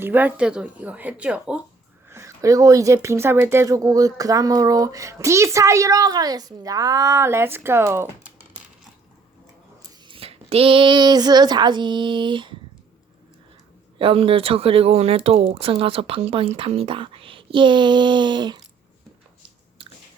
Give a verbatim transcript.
리뷰할 때도 이거 했죠. 그리고 이제 빔사벨 떼주고 그 다음으로 디사이러 가겠습니다. 렛츠고. 디스 자지. 여러분들 저 그리고 오늘 또 옥상 가서 방방 탑니다. 예.